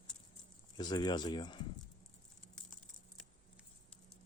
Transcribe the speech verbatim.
Я зав'язую